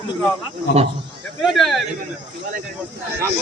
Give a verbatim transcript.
ముందుకు రావాలా?